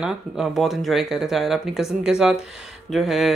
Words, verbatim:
ना बहुत एंजॉय कर रहे थे। आयरा अपनी कज़न के साथ जो है